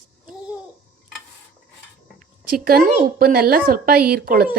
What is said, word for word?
Chicken ಉಪ್ಪನ್ನೆಲ್ಲ ಸ್ವಲ್ಪ ಹೀರ್ಕೊಳ್ಳುತ್ತೆ.